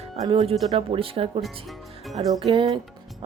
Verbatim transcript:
আমি ওর জুতোটা পরিষ্কার করছি আর ওকে